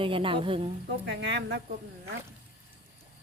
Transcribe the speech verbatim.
อย่านั่งหึงกบก็งามนะกบนะ